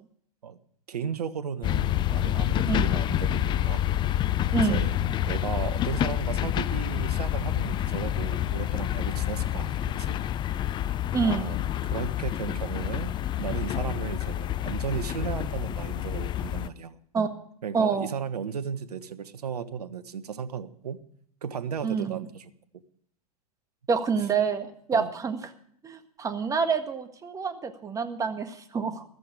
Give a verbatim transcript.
어 개인적으로는 많이 바뀌었던 것 같거든요. 이제 네. 내가 어떤 사람과 사귀기 시작을 하면 이제 뭐 오랫동안 알고 지냈을 거 아니겠지. 음. 어 그렇게 된 경우에 나는 이 사람을 이제 완전히 신뢰한다는 마인드로 있단 말이야. 어. 그러니까 이 어. 사람이 언제든지 내 집을 찾아와도 나는 진짜 상관없고 그 반대가 돼도 난 더 음. 좋고. 야 근데 야 어. 방 박나래도 친구한테 도난 당했어.